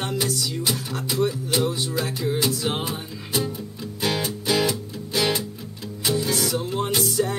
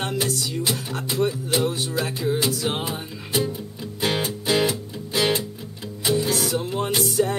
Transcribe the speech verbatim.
I miss you, I put those records on. Someone said